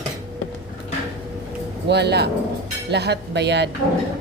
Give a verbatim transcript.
Wala. Lahat bayad.